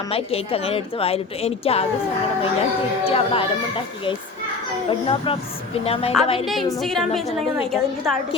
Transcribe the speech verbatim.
അമ്മ കേക്ക് അങ്ങനെ എടുത്ത് വായിലിട്ടു. എനിക്ക് ആകെ സങ്കടമായി. ഞാൻ തെറ്റി അവിടെ അരമുണ്ടാക്കി ഗൈസ്. But no probes. പിന്നെ അമ്മ ഇൻസ്റ്റാഗ്രാം പേജ് ഉണ്ടെങ്കിൽ നോക്കി അതെനിക്ക് താഴെ